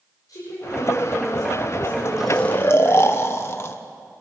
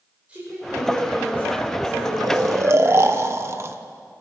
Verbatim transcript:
Chicken noodles is is delicious.